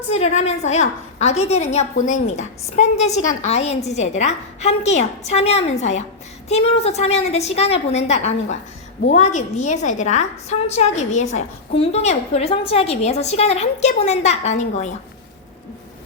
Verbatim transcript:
를 하면서요. 아기들은요 보냅니다. 스펜드 시간 아이엔지지 얘들아 함께요. 참여하면서요. 팀으로서 참여하는데 시간을 보낸다라는 거야. 뭐 하기 위해서 얘들아? 성취하기 위해서요. 공동의 목표를 성취하기 위해서 시간을 함께 보낸다라는 거예요.